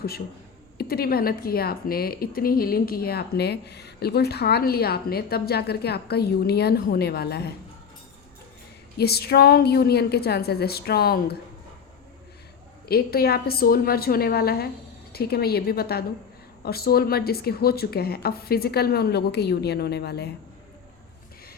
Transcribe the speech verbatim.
खुश हो। इतनी मेहनत की है आपने, इतनी हीलिंग की है आपने, बिल्कुल ठान लिया आपने, तब जा कर के आपका यूनियन होने वाला है। ये स्ट्रॉन्ग यूनियन के चांसेस है, स्ट्रॉन्ग। एक तो यहाँ पे सोल मर्ज होने वाला है, ठीक है, मैं ये भी बता दूँ। और सोल मर्ज जिसके हो चुके हैं, अब फिज़िकल में उन लोगों के यूनियन होने वाले हैं।